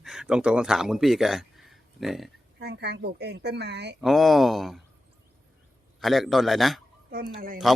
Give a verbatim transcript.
ต้องต้องถามคุณพี่แกนี่ข้างทางปลูกเองต้นไม้อ๋อเขาเรียกต้นอะไรนะต้นอะไร